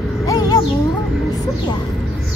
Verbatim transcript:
Eh ya, burung busuk ya.